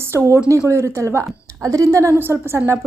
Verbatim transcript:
ಓಡ್ನಿಗಳು ಇರುತ್ತಲ್ವ ಅದರಿಂದ ನಾನು ಸ್ವಲ್ಪ ಸಣ್ಣ